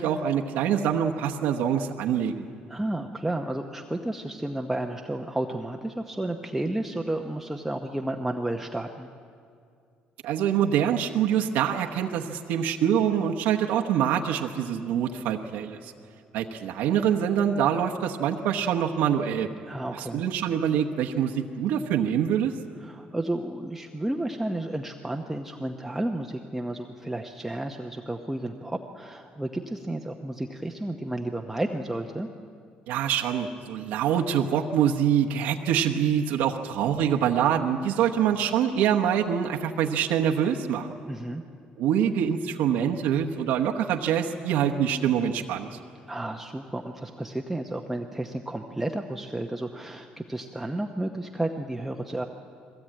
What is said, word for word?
auch eine kleine Sammlung passender Songs anlegen. Ah, klar. Also springt das System dann bei einer Störung automatisch auf so eine Playlist oder muss das ja auch jemand manuell starten? Also in modernen Studios, da erkennt das System Störungen und schaltet automatisch auf diese Notfall-Playlist. Bei kleineren Sendern, da läuft das manchmal schon noch manuell. Ah, Hast okay. du denn schon überlegt, welche Musik du dafür nehmen würdest? Also ich würde wahrscheinlich entspannte instrumentale Musik nehmen, also vielleicht Jazz oder sogar ruhigen Pop. Aber gibt es denn jetzt auch Musikrichtungen, die man lieber meiden sollte? Ja, schon. So laute Rockmusik, hektische Beats oder auch traurige Balladen, die sollte man schon eher meiden, einfach weil sie schnell nervös machen. Mhm. Ruhige Instrumentals oder lockerer Jazz, die halten die Stimmung entspannt. Ah, super. Und was passiert denn jetzt auch, wenn die Technik komplett ausfällt? Also gibt es dann noch Möglichkeiten, die Hörer zu erreichen?